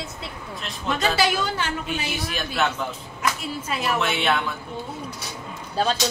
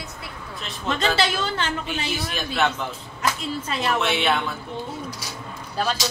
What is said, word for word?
Maganda yun, ano ko na yun. As in sayawan. Mayayaman ko. Dapat